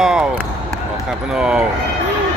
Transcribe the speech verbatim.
Ó, o Camp Nou.